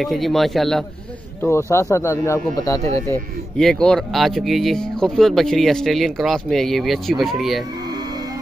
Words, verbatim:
देखिए जी माशाल्लाह। तो साथ साथ आदमी आपको बताते रहते हैं। ये एक और आ चुकी है जी, खूबसूरत बछड़ी है, ऑस्ट्रेलियन क्रॉस में है, ये भी अच्छी बछड़ी है।